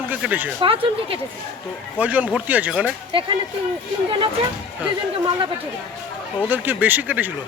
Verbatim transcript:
কেটেছে পাঁচজনকে কেটেছে। তো কয়জন ভর্তি আছে এখানে? এখানে তিনজন আছে, দুইজনকে মালদা পাঠিয়ে দিয়েছে। ওদের কি বেশি কেটেছিল?